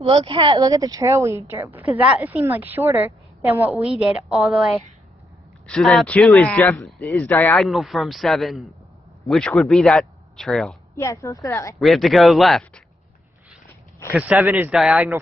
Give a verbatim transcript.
Look at look at the trail we drove, because that seemed like shorter than what we did all the way. So then two is def is diagonal from seven, which would be that trail. Yeah, so let's go that way. We have to go left, because seven is diagonal